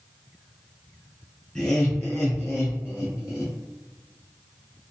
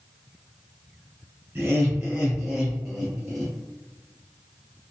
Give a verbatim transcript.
(no speech)